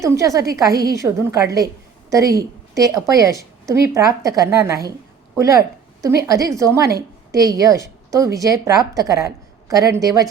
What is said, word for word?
तुमच्यासाठी काहीही शोधून काढले तरीही ते अपयश तुम्ही प्राप्त करणार नाही. उलट तुम्ही अधिक जोमाने ते यश, तो विजय प्राप्त कराल. कारण देवाची